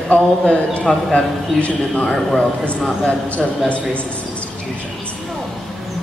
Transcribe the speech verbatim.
All the talk about inclusion in the art world has not led to less racist institutions.